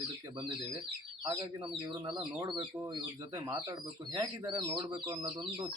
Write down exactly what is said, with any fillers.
ಇದಕ್ಕೆ ಬಂದಿದ್ದೇವೆ. ಹಾಗಾಗಿ ನಮಗೆ ಇವ್ರನ್ನೆಲ್ಲ ನೋಡಬೇಕು, ಇವ್ರ ಜೊತೆ ಮಾತಾಡಬೇಕು, ಹೇಗಿದ್ದಾರೆ ನೋಡಬೇಕು ಅನ್ನೋದೊಂದು